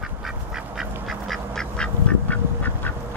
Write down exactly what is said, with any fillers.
(no speech)